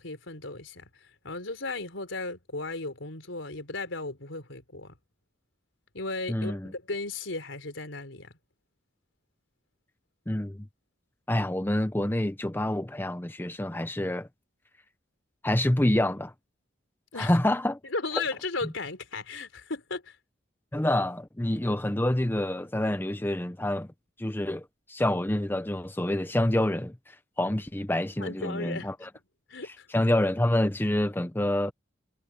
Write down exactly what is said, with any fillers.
可以奋斗一下。然后就算以后在国外有工作，也不代表我不会回国，因为因为我的根系还是在那里啊。嗯，哎呀，我们国内九八五培养的学生还是还是不一样的。你怎么会有这种感慨？真的，你有很多这个在外面留学的人，他就是像我认识到这种所谓的香蕉人，黄皮白心的香这种人，蕉人。他们香蕉人，他们其实本科